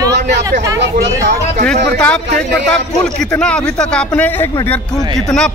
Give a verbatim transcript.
ने आप पे हमला बोला था। तेज प्रताप तेज प्रताप कुल कितना अभी तक आपने एक मिनट यार कुल कितना